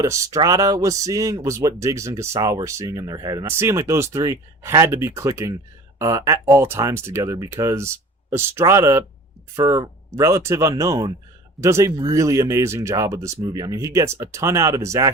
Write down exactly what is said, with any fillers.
Estrada was seeing was what Diggs and Gasol were seeing in their head. And it seemed like those three had to be clicking uh, at all times together, because Estrada, for relative unknown, does a really amazing job with this movie. I mean, he gets a ton out of his acting.